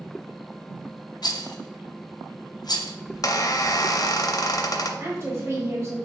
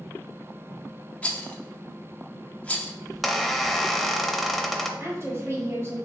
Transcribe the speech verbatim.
After three years of